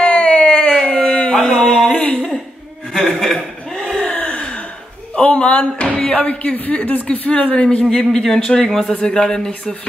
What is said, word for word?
Hey! Hallo! Oh Mann, irgendwie habe ich Gefühl, das Gefühl, dass wenn ich mich in jedem Video entschuldigen muss, dass wir gerade nicht so viel